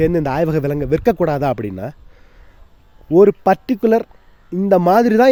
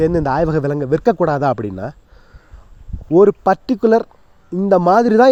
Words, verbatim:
சேர்ந்து இந்த ஆய்வக விலங்கை விற்கக்கூடாதா அப்படின்னா, ஒரு பர்டிகுலர் இந்த மாதிரி தான்